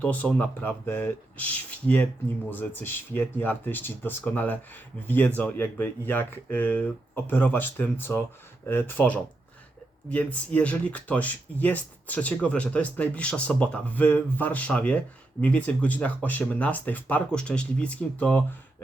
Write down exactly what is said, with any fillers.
to są naprawdę świetni muzycy, świetni artyści, doskonale wiedzą jakby jak y, operować tym, co y, tworzą. Więc jeżeli ktoś jest trzeciego września, to jest najbliższa sobota w Warszawie, mniej więcej w godzinach osiemnastej w Parku Szczęśliwickim, to